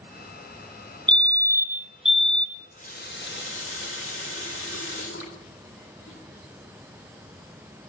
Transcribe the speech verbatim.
(no speech)